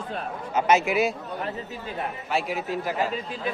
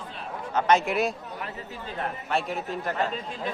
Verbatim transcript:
আর পাইকারি পাইকারি তিন টাকা